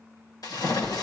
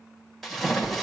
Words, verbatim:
(no speech)